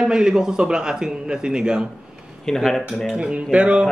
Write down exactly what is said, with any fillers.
Mahilig ako sa sobrang asim na sinigang. Hinahanap mo na yan. Mm-hmm. Pero